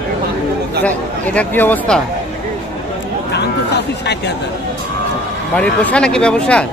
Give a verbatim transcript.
এটা কি অবস্থা? বাড়ির পোষা নাকি ব্যবসা?